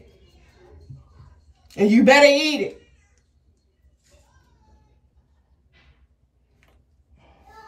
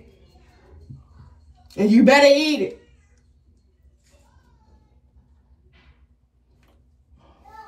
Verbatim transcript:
And you better eat it.